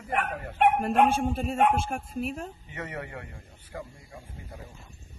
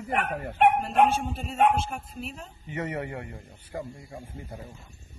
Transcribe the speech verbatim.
Mendoni që mund të lidhet për shkak të fëmijëve? Jo, jo, jo, jo, jo. S'kam, i kam fëmijë të rrugë.